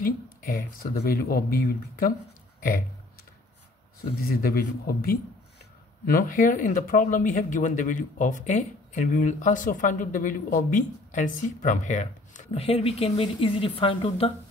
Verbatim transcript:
add. So the value of b will become add. So this is the value of b. Now here in the problem we have given the value of a, and we will also find out the value of b and c from here. Now here we can very easily find out the